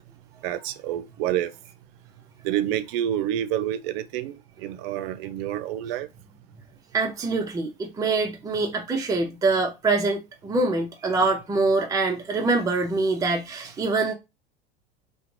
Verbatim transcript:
That's oh, what if? Did it make you reevaluate anything in our in your own life? Absolutely. It made me appreciate the present moment a lot more and remembered me that even